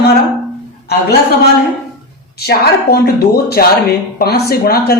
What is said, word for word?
हमारा अगला सवाल है चार पॉइंट दो चार में पांच से गुणा करना